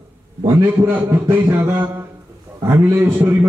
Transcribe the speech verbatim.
भन्ने कुरा बुझ्दै जाँदा हामीले स्टोरीमा